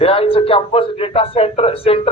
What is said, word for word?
A आयचं campus data centre centre